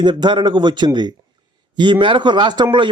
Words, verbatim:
నిర్ధారణకు వచ్చింది. ఈ మేరకు రాష్ట్రంలో